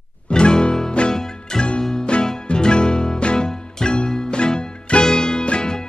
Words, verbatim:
(no speech)